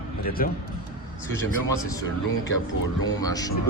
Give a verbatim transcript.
Arrêtez. Parce que j'aime bien, moi, c'est ce long capot, long machin.